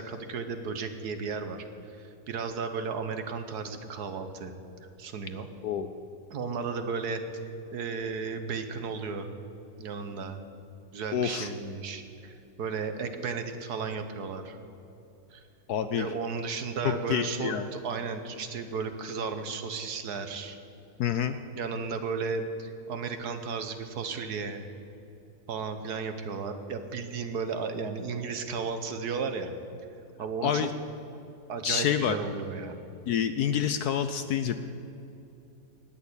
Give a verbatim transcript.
Kadıköy'de Böcek diye bir yer var. Biraz daha böyle Amerikan tarzı bir kahvaltı sunuyor. Oo. Onlarda da böyle e, bacon oluyor yanında. Güzel pişirilmiş. Böyle egg benedict falan yapıyorlar. Abi e, onun dışında böyle soğuk, aynen işte böyle kızarmış sosisler. Hı hı. Yanında böyle Amerikan tarzı bir fasulye falan filan yapıyorlar. Ya bildiğin böyle yani İngiliz kahvaltısı diyorlar ya. Abi, abi acayip şey var. Ya. İngiliz kahvaltısı deyince